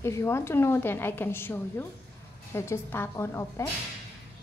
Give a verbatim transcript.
If you want to know, then I can show you. So just tap on open.